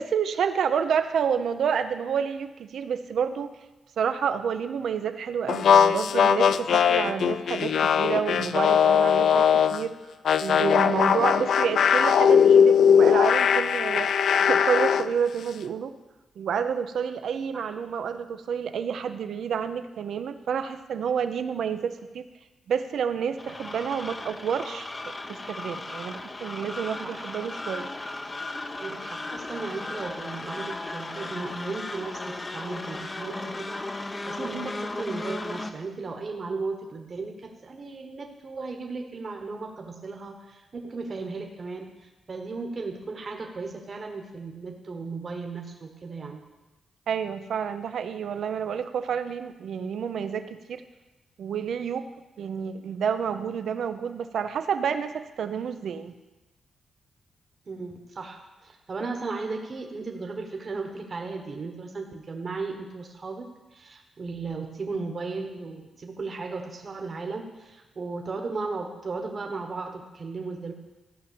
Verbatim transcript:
بس مش هارجع برضه عارفة هو الموضوع قد ما هو ليه عيوب كتير، بس برضه بصراحة هو ليه مميزات حلوة أوي، يعني برضه النت سهّل على الناس حاجات كتيرة، والموبايل سهّل على الناس حاجات كتير، والموضوع بُصّي بقت كل حاجة بإيدِك، وبقى العالم كله قرية صغيرة زي ما بيقولوا، وقادرة توصلي لأي معلومة، وقادرة توصلي لأي حد بعيد عنِّك تمامًا، فأنا حاسة إن هو ليه مميزات كتير، بس لو الناس تاخد بالها وما تأفورش في استخدامه، يعني أنا باحس إن لازم الواحد ياخد باله شوية. طيب حاسة إن أنتِ لو كان عندِك ابن وقارنتِ نفسِك عامةً بحاجة بس أنا باحب أستخدم الذات نفسه، يعني أنتِ لو أي معلومة وقفت قدامِك هتسألي النت وهيجيب لِك المعلومة بتفاصيلها، ممكن يفهمها لِك كمان، فدي ممكن تكون حاجة كويسة فعلًا في النت والموبايل نفسه وكده يعني. أيوه فعلًا، ده حقيقي والله، ما أنا باقول لِك هو فعلًا ليه يعني ليه مميزات كتير، وليه عيوب، يعني ده موجود وده موجود، بس على حسب بقى الناس هتستخدمه إزاي. إمم، صح. طب أنا مثلًا عايزاكِ إن أنتِ تجربي الفكرة اللي أنا قُلت لِك عليها دي، إن أنتِ مثلًا تتجمعي أنتِ وأصحابِك وال وتسيبوا الموبايل وتسيبوا كل حاجة وتفصلوا عن العالم، وتقعدوا مع تقعدوا بقى مع بعض وتتكلموا زي